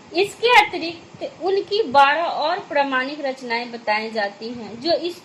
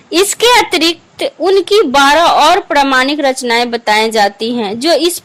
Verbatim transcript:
इसके अतिरिक्त उनकी बारह और प्रामाणिक रचनाएं बताई जाती हैं जो इस